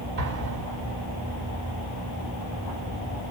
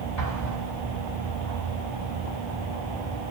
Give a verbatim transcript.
(no speech)